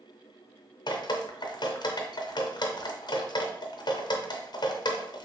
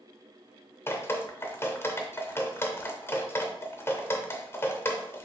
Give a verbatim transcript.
(no speech)